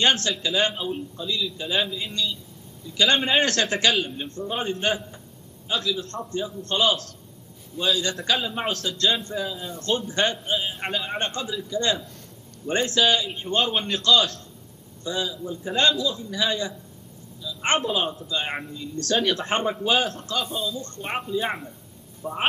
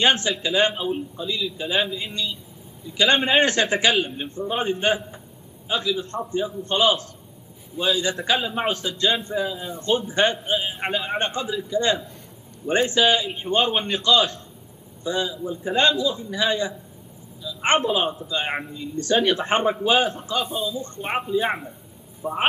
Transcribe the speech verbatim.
ينسى الكلام او القليل الكلام، لان الكلام من اين سيتكلم؟ الانفرادي ده اكل بيتحط ياكله خلاص، واذا تكلم معه السجان فخذ هات على على قدر الكلام وليس الحوار والنقاش. ف والكلام هو في النهايه عضله، يعني اللسان يتحرك وثقافه ومخ وعقل يعمل.